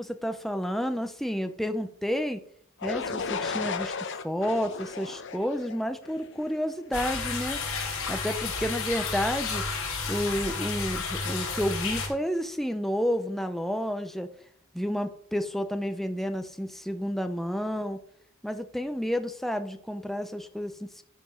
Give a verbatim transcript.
Você tá falando, assim, eu perguntei, né, se você tinha visto fotos, essas coisas, mas por curiosidade, né? Até porque, na verdade, o, o, o que eu vi foi assim, novo na loja. Vi uma pessoa também vendendo assim de segunda mão. Mas eu tenho medo, sabe, de comprar essas coisas assim